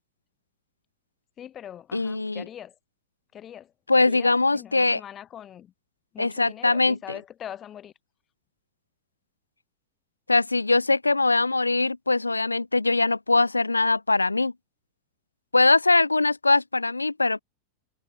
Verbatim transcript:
Sí, pero, ajá, ¿qué Y harías? ¿Qué harías? ¿Qué pues harías digamos en una que semana con mucho dinero y exactamente, sabes que te vas a morir? o sea, si yo sé que me voy a morir, pues obviamente yo ya no puedo hacer nada para mí. Puedo hacer algunas cosas para mí, pero